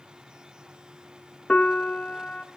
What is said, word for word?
(no speech)